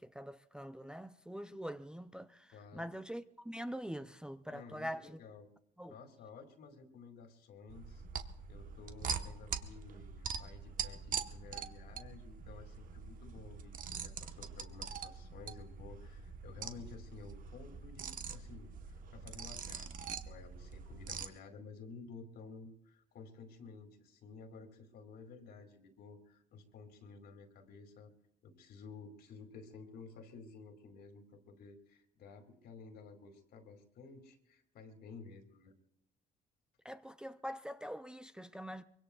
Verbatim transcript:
que acaba ficando, né, sujo ou limpa, mas Claro. eu te recomendo isso para Ah, tua muito gatinha. legal. Nossa, ótimas recomendações. Eu tô sendo aqui pai de pet de primeira viagem, então é sempre muito bom ouvir quem já passou por algumas situações. Eu vou, eu realmente, assim, eu compro de, assim, para fazer uma graça com ela, assim, a comida molhada, mas eu não dou tão constantemente, assim. Agora que você falou é verdade, ligou uns pontinhos na minha cabeça. Eu preciso, preciso ter sempre um sachêzinho aqui mesmo para poder dar, porque além dela gostar bastante, faz bem mesmo, né? É porque pode ser até o Whiskas, que é mais